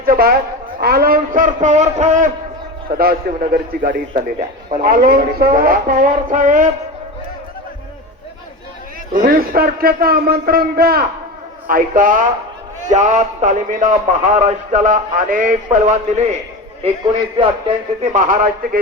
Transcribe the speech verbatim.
आलाउन्सर पवार साहेब सदाशिवनगरची गाडी चाललेली आहे. आलाउन्सर पवार साहेब वीस तारखेचं आमंत्रण द्या. ऐका, त्या तालिमीनं महाराष्ट्राला अनेक पैलवान दिले. एकोणीसशे अठ्ठ्याऐंशी ते महाराष्ट्र